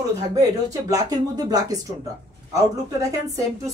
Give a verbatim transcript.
থাকবে। এটা হচ্ছে ব্ল্যাক এর মধ্যে ব্ল্যাক স্টোনটা, আউটলুকটা দেখেন সেম টু